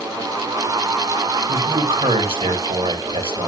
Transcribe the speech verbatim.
Encouraged, therefore, I cast not